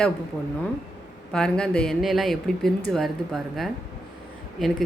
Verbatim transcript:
உப்பு போடணும். பாருங்கள் அந்த எண்ணெயெல்லாம் எப்படி பிரிஞ்சு வருது பாருங்கள். எனக்கு